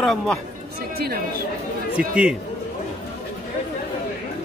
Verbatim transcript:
ام واحد ستين يا باشا. ستين.